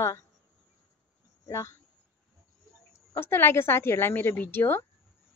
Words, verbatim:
ल कस्तो लाग्यो साथीहरूलाई मेरो भिडियो?